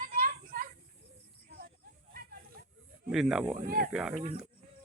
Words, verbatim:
বৃন্দাবন মেরে প্যারে বিন্দু।